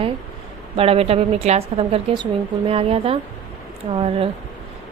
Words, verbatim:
बड़ा बेटा भी अपनी क्लास ख़त्म करके स्विमिंग पूल में आ गया था और